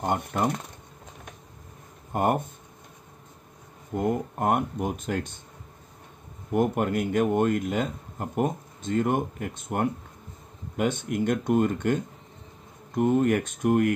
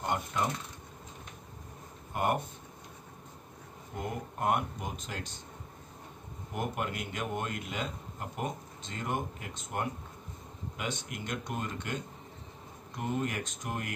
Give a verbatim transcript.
atom of O on both sides. O பாருங்க இங்க O இல்ல அப்போ zero x one plus இங்க two இருக்கு two x two